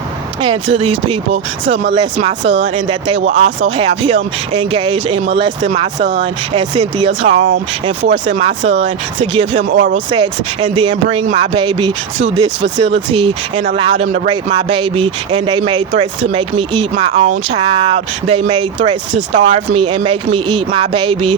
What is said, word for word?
and to these people to molest my son, and that they will also have him engaged in molesting my son at Cynthia's home and forcing my son to give him oral sex, and then bring my baby to this facility and allow them to rape my baby. And they made threats to make me eat my own child. They made threats to starve me and make me eat my baby.